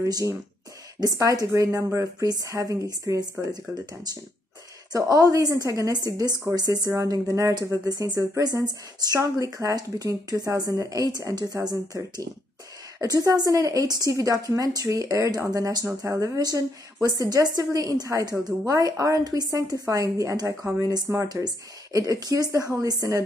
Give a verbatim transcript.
regime, despite a great number of priests having experienced political detention. So all these antagonistic discourses surrounding the narrative of the saints of the prisons strongly clashed between two thousand eight and two thousand thirteen. A two thousand eight T V documentary aired on the national television was suggestively entitled "Why Aren't We Sanctifying the Anti-Communist Martyrs?" It accused the Holy Synod